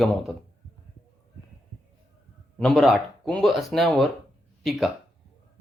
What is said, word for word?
गमावतात. नंबर आठ, कुंभ असण्यावर टीका.